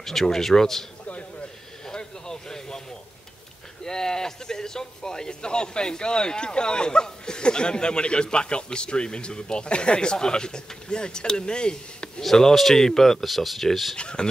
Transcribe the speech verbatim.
It's George's rods. Yeah, it's the bit that's on fire. It's the whole thing. Go, keep going. And then, then when it goes back up the stream into the bottom, it explodes. Yeah, telling me. So last year you burnt the sausages, and